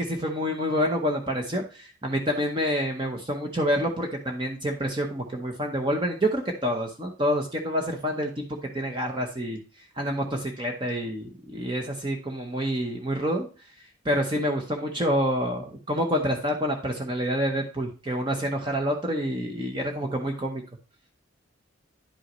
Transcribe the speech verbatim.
sí fue muy, muy bueno cuando apareció. A mí también me, me gustó mucho verlo porque también siempre he sido como que muy fan de Wolverine. Yo creo que todos, ¿no? Todos. ¿Quién no va a ser fan del tipo que tiene garras y anda en motocicleta y, y es así como muy, muy rudo? Pero sí me gustó mucho cómo contrastaba con la personalidad de Deadpool, que uno hacía enojar al otro y, y era como que muy cómico.